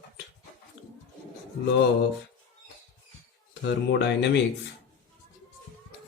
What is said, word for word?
law of thermodynamics